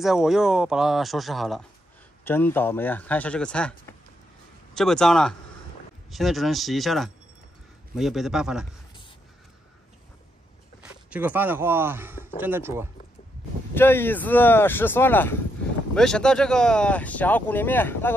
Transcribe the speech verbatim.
现在我又把它收拾好了，真倒霉啊！看一下这个菜，这么脏了，现在只能洗一下了，没有别的办法了。这个饭的话正在煮，这一次失算了，没想到这个峡谷里面那个。